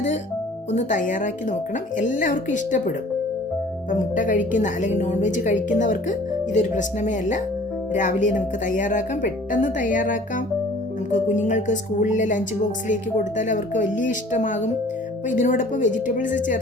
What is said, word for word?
ഇത് ഒന്ന് തയ്യാറാക്കി നോക്കണം, എല്ലാവർക്കും ഇഷ്ടപ്പെടും. അപ്പം മുട്ട കഴിക്കുന്ന അല്ലെങ്കിൽ നോൺ വെജ് കഴിക്കുന്നവർക്ക് ഇതൊരു പ്രശ്നമേ അല്ല. രാവിലെ നമുക്ക് തയ്യാറാക്കാം, പെട്ടെന്ന് തയ്യാറാക്കാം. നമുക്ക് കുഞ്ഞുങ്ങൾക്ക് സ്കൂളിലെ ലഞ്ച് ബോക്സിലേക്ക് കൊടുത്താൽ അവർക്ക് വലിയ ഇഷ്ടമാകും. അപ്പോൾ ഇതിനോടൊപ്പം വെജിറ്റബിൾസ് ചേർത്ത്